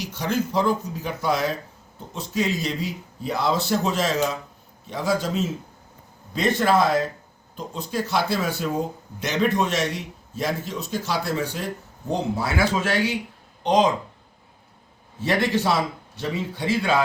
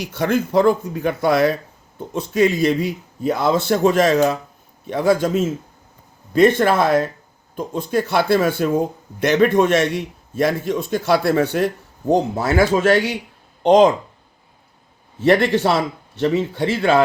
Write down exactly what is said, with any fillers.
खरीद फरोख्त भी करता है तो उसके लिए भी ये आवश्यक हो जाएगा कि अगर ज़मीन बेच रहा है तो उसके खाते में से वो डेबिट हो जाएगी, यानी कि उसके खाते में से वो माइनस हो जाएगी। और यदि किसान ज़मीन खरीद रहा है